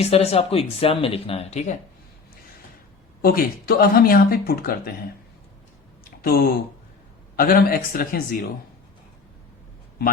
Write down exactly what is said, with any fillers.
इस तरह से आपको एग्जाम में लिखना है, ठीक है। ओके, तो अब हम यहां पे पुट करते हैं। तो अगर हम एक्स रखें जीरो,